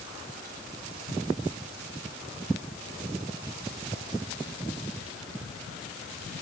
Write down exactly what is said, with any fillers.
(no speech)